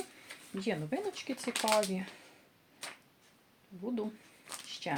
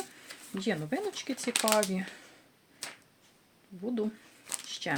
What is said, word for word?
Є новиночки цікаві. Буду ще